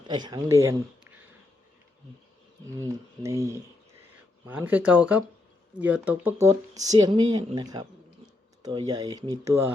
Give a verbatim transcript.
ไอ้หางแดงนี่หมานคือเก่าครับเหยื่อตกปรากฏเสียงเมี่ยงนะครับตัวใหญ่มีตัว